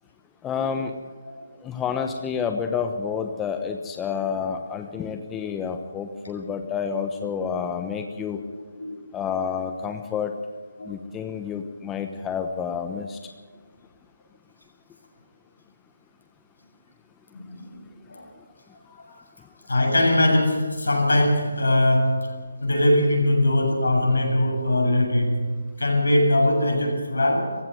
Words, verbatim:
Um, Honestly, a bit of both. Uh, it's uh, ultimately uh, hopeful, but I also uh, make you uh, comfort the thing you might have uh, missed. I can imagine sometimes uh, delving into those alternative uh, realities can be double-edged sword.